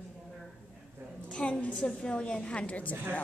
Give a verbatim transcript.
tens of millions, hundreds of millions.